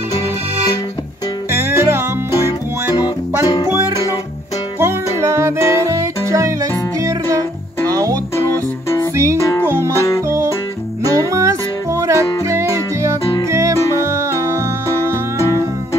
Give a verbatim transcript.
Era muy bueno pa'l cuerno, con la derecha y la izquierda, a otros cinco mató, no más por aquella quema.